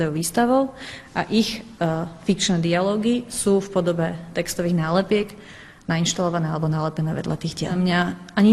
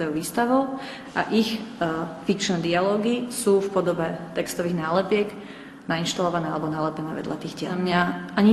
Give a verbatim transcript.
výstavou a ich uh, fikčné dialógy sú v podobe textových nálepiek nainštalované alebo nalepené vedľa tých diel. Mňa ani